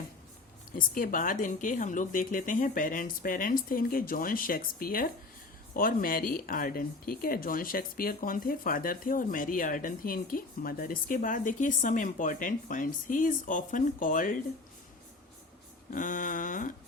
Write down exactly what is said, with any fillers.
इसके बाद इनके हम लोग देख लेते हैं पेरेंट्स। पेरेंट्स थे इनके जॉन शेक्सपियर और मैरी आर्डन। ठीक है, जॉन शेक्सपियर कौन थे? फादर थे, और मैरी आर्डन थी इनकी मदर। इसके बाद देखिए some important points. He is often called